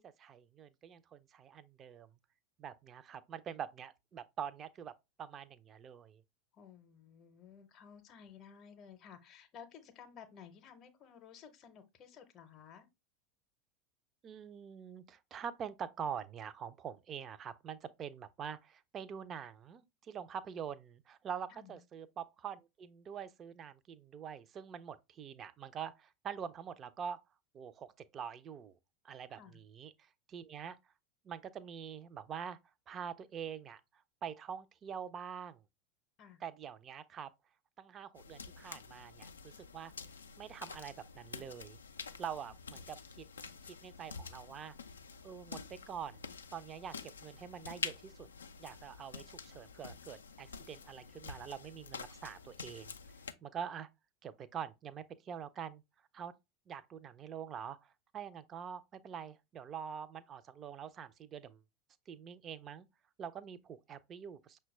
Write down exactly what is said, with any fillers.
จะใช้เงิน ก็ยังทนใช้อันเดิม แบบเนี้ยครับ มันเป็นแบบเนี้ย แบบตอนเนี้ย คือแบบประมาณอย่างเงี้ยเลย อ๋อ เข้าใจได้เลยค่ะ แล้วกิจกรรมแบบไหนที่ทำให้คุณรู้สึกสนุกที่สุดเหรอคะ? อืม ถ้าเป็นแต่ก่อนเนี่ย ของผมเองอะครับ มันจะเป็นแบบว่าไปดูหนังที่โรงภาพยนตร์ แล้วเราคก็จะ่ะ ซื้อพ็อปคอร์นกินด้วย ซื้อน้ำกินด้วย ซึ่งมันหมดทีเนี่ย มันก็ ถ้ารวมทั้งหมดแล้วก็ โอ้โฮ หกเจ็ดร้อย อยู่ อะไรแคบ่บะ นี้ ทีเนี้ยมันก็จะมีแบบว่าพาตัวเองเนี่ยไปท่องเที่ยวบ้าง ค่แต่ะ เดี๋ยวเนี้ยครับ ตั้ง ห้าหก เดือนที่ผ่านมาเนี่ย รู้สึกว่าไม่ได้ทำอะไรแบบนั้นเลย เราอะเหมือนกับคิด คิดในใจของเราว่า เออ งดไปก่อน ตอนเนี้ยอยากเก็บเงินให้มันได้เยอะที่สุด อยากจะเอาไว้ฉุกเฉิน เผื่อเกิด แอกซิเดนต์ อะไรขึ้นมา แล้วเราไม่มีเงินรักษาตัวเอง มันก็ อะ เก็บไว้ก่อน ยังไม่ไปเที่ยวแล้วกัน อ้าว อยากดูหนังในโรงเหรอ? ถ้าอย่างงั้นก็ไม่เป็นไร เดี๋ยวรอมันออกจากโรงแล้ว สามสี่ เดือน เดี๋ยว สตรีมมิงเองมั้ง เราก็มีผูกแอปไว้อยู่ ส